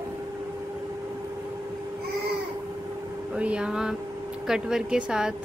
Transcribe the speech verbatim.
और यहाँ कटवर के साथ